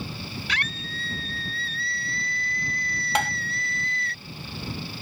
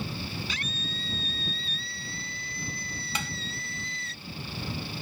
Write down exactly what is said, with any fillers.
(no speech)